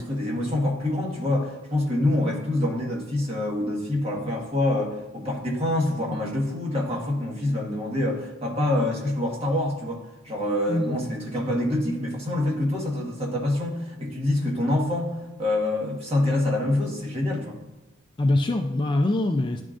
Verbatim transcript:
des émotions encore plus grandes, tu vois. Je pense que nous, on rêve tous d'emmener notre fils euh, ou notre fille pour la première fois euh, au Parc des Princes, ou voir un match de foot. La première fois que mon fils va me demander euh, Papa, euh, est-ce que je peux voir Star Wars, tu vois. Genre, euh, bon, c'est des trucs un peu anecdotiques, mais forcément, le fait que toi, ça, ça, ça ta passion et que tu dises que ton enfant euh, s'intéresse à la même chose, c'est génial, tu vois. Ah bien sûr, bah non, mais